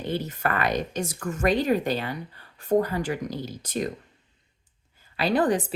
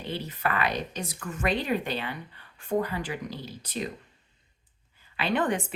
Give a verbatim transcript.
eighty-five is greater than four hundred eighty-two. I know this